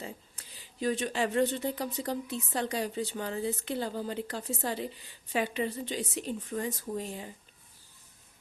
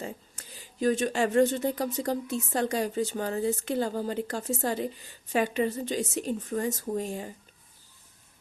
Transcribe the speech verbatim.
सकता है। ये जो एवरेज होता है कम से कम तीस साल का एवरेज माना जाए। इसके अलावा हमारे काफ़ी सारे फैक्टर्स हैं जो इससे इन्फ्लुएंस हुए हैं।